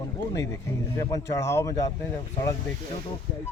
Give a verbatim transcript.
उनको नहीं देखेंगे। जैसे अपन चढ़ाव में जाते हैं, जब सड़क देखते हो तो